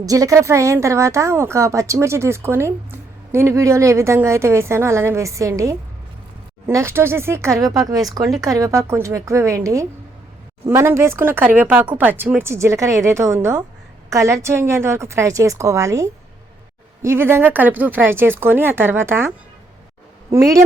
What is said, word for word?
జీలకర్ర ఫ్రై అయిన తర్వాత ఒక పచ్చిమిర్చి తీసుకొని నేను వీడియోలో ఏ విధంగా అయితే వేసానో అలానే వేసేయండి. నెక్స్ట్ వచ్చేసి కరివేపాకు వేసుకోండి. కరివేపాకు కొంచెం ఎక్కువ వేయండి. మనం వేసుకున్న కరివేపాకు, పచ్చిమిర్చి, జీలకర్ర ఏదైతే ఉందో కలర్ చేంజ్ అయ్యేంత వరకు ఫ్రై చేసుకోవాలి. ఈ విధంగా కలుపుతూ ఫ్రై చేసుకొని ఆ తర్వాత మీడియం